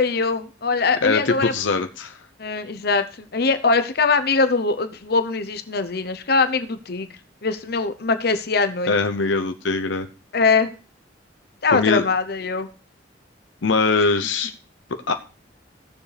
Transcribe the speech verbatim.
Eu, olha, a Era minha tipo o agora. deserto. É, exato. Aí, olha, ficava amiga do lo- do lobo, não existe nas ilhas. Ficava amigo do tigre. Ver se me, me aquecia à É noite. amiga do tigre. É, estava Comia, tramada eu. mas ah,